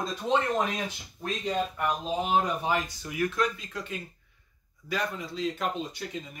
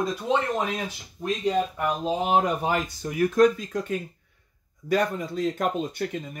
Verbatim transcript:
With the twenty-one inch, we get a lot of height, so you could be cooking definitely a couple of chicken in there.